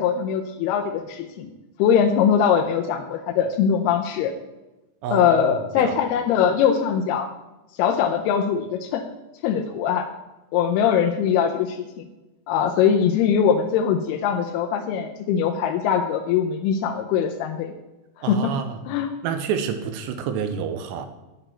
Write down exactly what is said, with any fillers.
我没有提到这个事情，服务员从头到尾没有讲过他的称重方式。呃，在菜单的右上角小小的标注一个秤秤的图案，我们没有人注意到这个事情啊、呃，所以以至于我们最后结账的时候发现这个牛排的价格比我们预想的贵了三倍。啊，那确实不是特别友好。